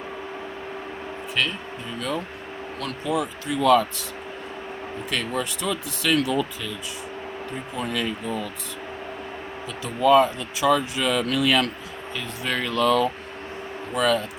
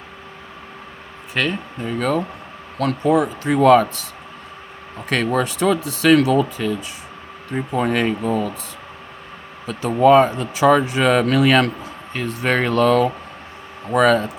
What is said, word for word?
Okay, there you go. One port, three watts. Okay, we're still at the same voltage, three point eight volts, but the watt, the charge uh, milliamp is very low. We're at